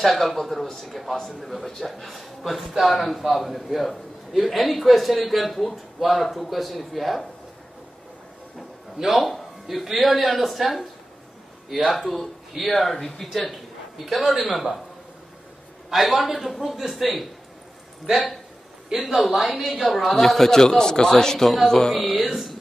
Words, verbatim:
Kalpatarusya ke pasindeva bacha patitanam pavanebhyo. If any question you can put, one or two questions if you have. No? You clearly understand? You have to hear repeatedly. You cannot remember. I wanted to prove this thing, that in the lineage of Radha, я хотел сказать, что в